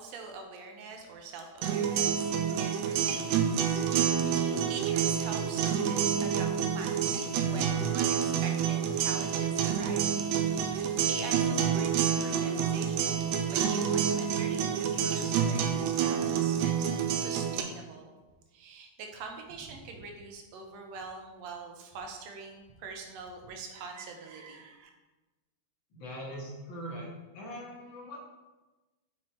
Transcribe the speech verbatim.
Also awareness or self-awareness. Agents help students adopt plans when unexpected challenges arise. A I supports organization, but human mentoring ensures awareness, balance, and sustainable. The combination could reduce overwhelm while fostering personal responsibility. That is correct. And what